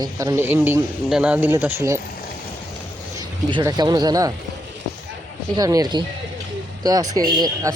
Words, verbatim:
কারণ এন্ডিংটা না দিলে তো আসলে বিষয়টা কেমন যায় না, এই কারণে আর কি। তো আজকে